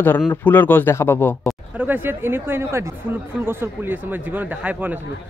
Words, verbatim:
ধৰণৰ ফুলৰ গছ দেখা পাব আৰু গাইছ ইয়াত এনেকুৱা এনেকুৱা ফুল ফুল গছৰ পুলি আছে মই জীৱনত দেখাই পোৱা নাছিলো